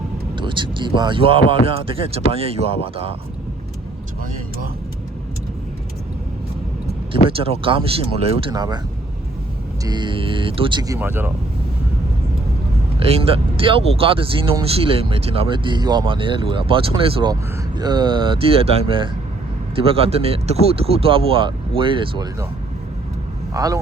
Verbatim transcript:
တို့ဒီပါရွာပါဗျာတကယ်ဂျပန်ရဲ့ရွာပါဒါဂျပန်ရဲ့ရွာဒီဘက်ကျတော့ကားမရှိမလွယ်ဘူးထင်တာပဲဒီတိုချီကီမှာကျတော့အိမ်တယောက်ကိုကားတစ်စီးနှုံးရှိလိမ့်မယ်ထင်တာပဲဒီရွာမှာနေတဲ့လူကဘာကြောင့်လဲဆိုတော့အဲတည်တဲ့အတိုင်းပဲဒီဘက်ကတနေ့တစ်ခုတစ်ခုသွားဖို့ကဝေးတယ်ဆိုတော့လေနော်အားလုံး